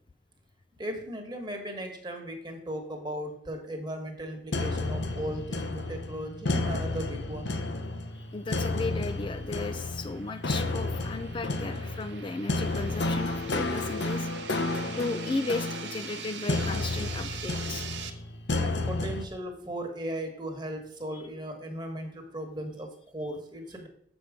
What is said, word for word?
Definitely, maybe next time we can talk about the environmental implication of all this new technology. Another big one. That's a great idea. There's so much of unpack there from the energy consumption of data centers to e-waste generated by constant updates. And potential for A I to help solve you know environmental problems. Of course, it's a